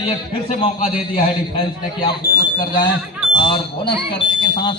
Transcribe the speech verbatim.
ये फिर से मौका दे दिया है डिफेंस ने कि आप फोकस कर जाएं और बोनस करने के साथ